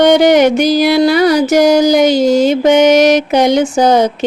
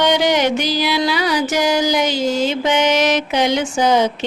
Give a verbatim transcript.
पर दिया ना जलइबै कलशा के